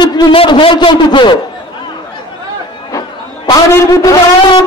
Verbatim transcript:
motorcycle চলতেছে পানির ভিতরে